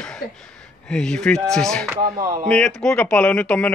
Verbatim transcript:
Ei vitsis. Niin, että kuinka paljon nyt on mennyt